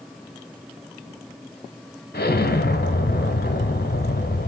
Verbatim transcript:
(no speech)